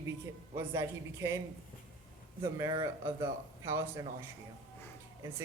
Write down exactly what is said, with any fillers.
beca- was that he became the mayor of the palace in Austria.